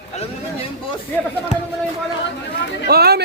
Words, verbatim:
Alam naman yun, boss. Sige, basta magandang na yung bola. Oo,